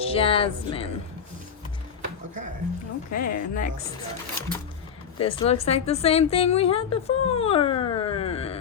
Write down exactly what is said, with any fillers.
Jasmine. Okay. Okay, next. This looks like the same thing we had before.